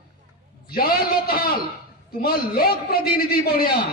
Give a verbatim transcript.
ज्या लोकांक तुम्हाला लोकप्रतिनिधी बनया